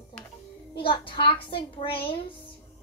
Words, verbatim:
We got Toxic Brains.